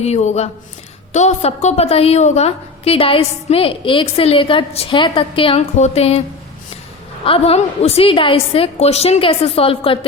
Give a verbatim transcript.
ही होगा। तो सबको पता ही होगा कि डाइस में एक से लेकर छह तक के अंक होते हैं। अब हम उसी डाइस से क्वेश्चन कैसे सॉल्व करते हैं